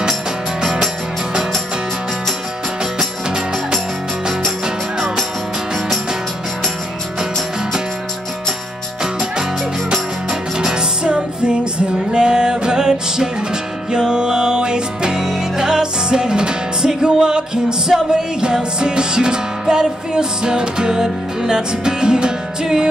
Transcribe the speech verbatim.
Things will never change, you'll always be the same. Take a walk in somebody else's shoes, bet it feels so good not to be you. Do you